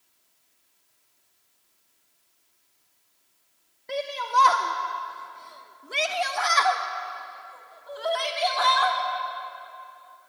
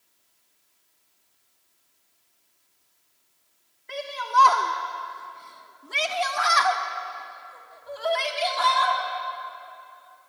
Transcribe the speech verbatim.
(no speech)